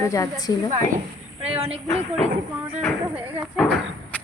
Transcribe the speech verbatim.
যাচ্ছিল প্রায় অনেকগুলো করেছি, পনেরোটার মতো হয়ে গেছে।